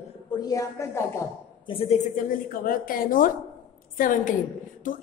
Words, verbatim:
और ये आपका डाटा, जैसे देख सकते हैं हमने लिखा हुआ है कैन और सेवनटीन। तो